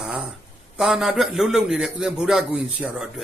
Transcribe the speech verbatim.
တာနာအတွက်လှုပ်လှုပ်နေတဲ့ဦးဇင်းဗုဒ္ဓဂုဏ်ဆရာတော်အတွက်